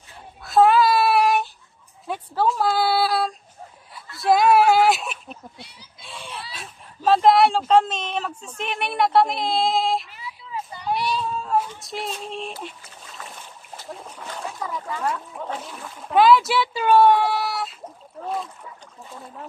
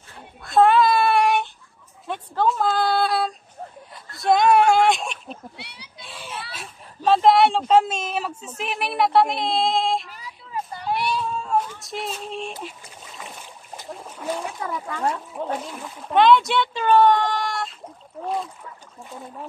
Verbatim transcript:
Hi! Let's go, Mom! Yay! Mag-ano kami? Magsiswimming na kami! Ay, Momchi! Hi, Jetro!